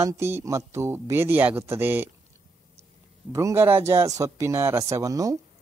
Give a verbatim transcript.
ವಾಂತಿ ಮತ್ತು ಭೇದಿಯಾಗುತ್ತದೆ. ಭೃಂಗರಾಜ ಸೊಪ್ಪಿನ ರಸವನ್ನು